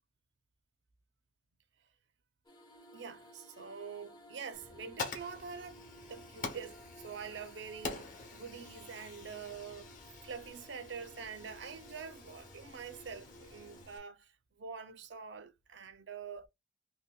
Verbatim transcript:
Yeah, so yes, winter clothes are the cutest. So I love wearing hoodies and uh, fluffy sweaters, and uh, I enjoy walking myself in the warm shawl and uh,